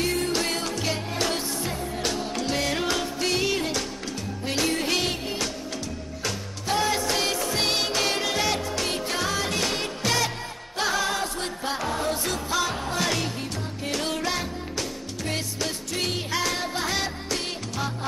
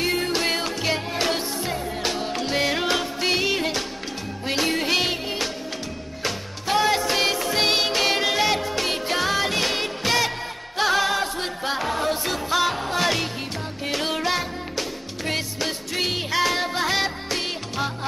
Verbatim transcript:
You will get a sentimental feeling when you hear voices singing, let's be jolly. Deck falls with boughs of holly, rocking around Christmas tree. Have a happy heart.